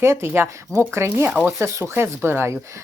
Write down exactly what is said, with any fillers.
Я мокре ні, а оце сухе збираю.